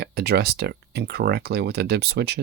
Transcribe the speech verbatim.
addressed it incorrectly with the dip switches.